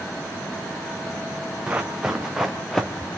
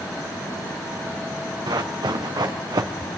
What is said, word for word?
(no speech)